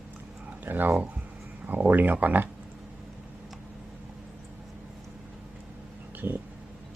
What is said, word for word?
เดี๋ยวเราเอาโอลิงออกก่อนนะโอเค